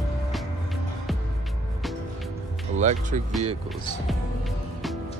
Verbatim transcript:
Electric vehicles.